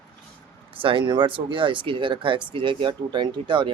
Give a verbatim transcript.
sine inverse हो गया, इसकी जगह रखा है एक्स की जगह क्या टू टाइन थीटा और